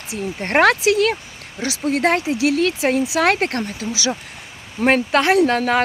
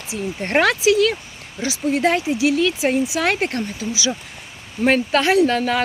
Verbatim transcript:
цій інтеграції. Розповідайте, діліться інсайдиками, тому що ментальна наша